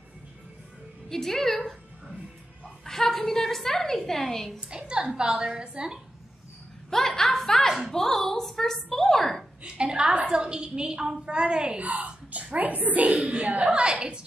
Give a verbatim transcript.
You do? How come you never said anything? It doesn't bother us any. But I fight bulls for sport. And I still eat meat on Fridays. Tracy! What? It's